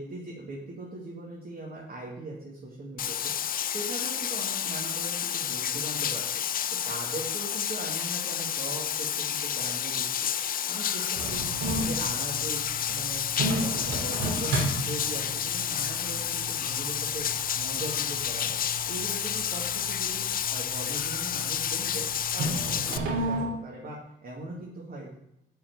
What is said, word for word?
ব্যক্তি যে ব্যক্তিগত জীবনে যেই আমার আইডি আছে সোশ্যাল মিডিয়াতে, সেখানেও কিন্তু অনেক মানুষেরা কিন্তু বন্ধু-বান্ধব আছে। তো তাদেরকেও কিন্তু আমি ওনাকে অনেক সহজ করতে কিন্তু জানিয়ে দিচ্ছি। আমি চেষ্টা করি যে আমার যে মানে আছে কিন্তু নানাভাবে কিন্তু নিজেদের সাথে মজা কিন্তু করা হয়। এইগুলো যদি সবকিছু যদি আ পজিটিভলি মানুষ দেখে তাহলে কিন্তু পারে বা এমনও কিন্তু হয়